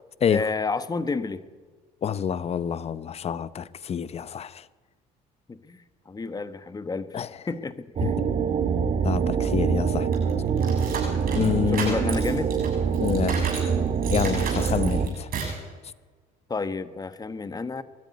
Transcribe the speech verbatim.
ايه. آه عثمان ديمبلي. والله والله والله شاطر كثير يا صاحبي. حبيب قلبي حبيب قلبي. شاطر كثير يا صاحبي. شفت بقى أمم، إن انا جامد. لا. يلا خمن انت. طيب اخمن انا.